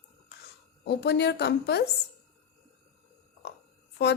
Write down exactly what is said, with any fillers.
Open your compass for